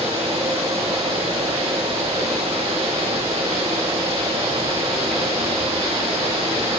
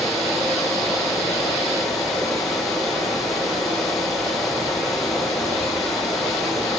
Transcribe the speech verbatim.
(no speech)